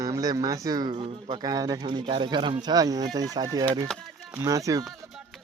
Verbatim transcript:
हामीले मासु पकाएर खाने कार्यक्रम छ। यहाँ चाहिँ साथीहरू मासु